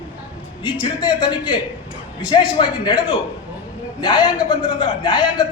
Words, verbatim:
ಈ ಚಿರತೆಯ ತನಿಖೆ ವಿಶೇಷವಾಗಿ ನಡೆದು ನ್ಯಾಯಾಂಗ ಬಂದಿರದ ನ್ಯಾಯಾಂಗ